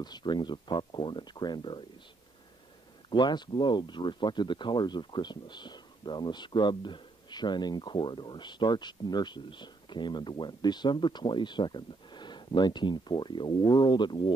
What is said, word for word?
with strings of popcorn and cranberries. Glass globes reflected the colors of Christmas. Down the scrubbed, shining corridor, starched nurses came and went. December twenty-second, nineteen forty, a world at war.